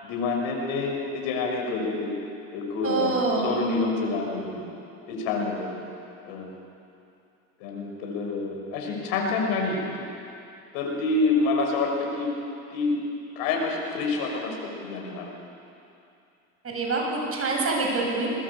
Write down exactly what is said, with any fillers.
di mana nih di jangan ikut jadi ikut soal nih waktu zaman di channel dan terus asyik cacat kali terus malah soal itu di kayak masih fresh waktu masih dari mana. अरे वाह खूप छान सांगितलं तुम्ही